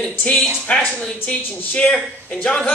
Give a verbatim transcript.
to teach, passionately teach and share. And John